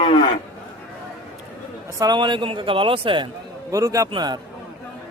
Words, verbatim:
আসসালামু আলাইকুম কাকা, ভালো আছেন? গরু কি আপনার?